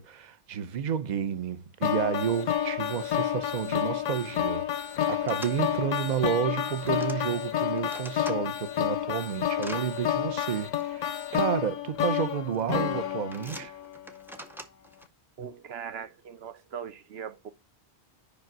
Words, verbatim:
de videogame. E aí eu tive uma sensação de nostalgia. Acabei entrando na loja e comprando um jogo pro meu console que eu tenho atualmente. Aí eu lembrei de você. Cara, tu tá jogando algo atualmente? Pô, cara, que nostalgia, pô.